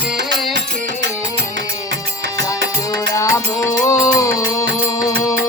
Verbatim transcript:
জোড়াবো।